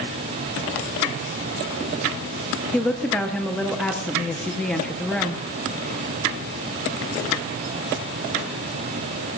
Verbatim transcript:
He looked about him a little absently as he re-entered the room.